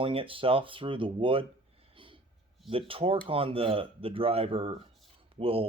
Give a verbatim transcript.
itself through the wood, the torque on the, the driver will